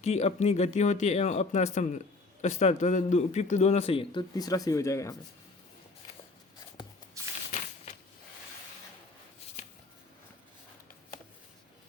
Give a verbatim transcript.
की अपनी गति होती है एवं अपना स्तर, तो उपयुक्त दोनों सही है, तो तीसरा सही हो जाएगा यहाँ पे।